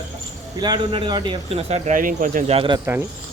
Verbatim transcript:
పిల్లాడు ఉన్నాడు కాబట్టి చెప్తున్నా సార్ డ్రైవింగ్ కొంచెం జాగ్రత్త అని.